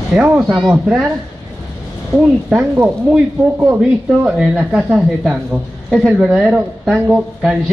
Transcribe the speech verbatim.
Te vamos a mostrar un tango muy poco visto en las casas de tango. Es el verdadero tango callejero.